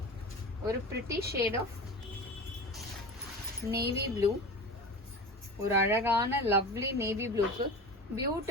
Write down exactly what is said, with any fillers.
ஒரு pretty shade of navy blue, ஒரு அழகான லவ்லி நேவி ப்ளூக்கு பியூட்டிஃபுல்